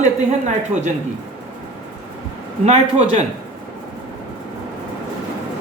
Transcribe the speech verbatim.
लेते हैं नाइट्रोजन की। नाइट्रोजन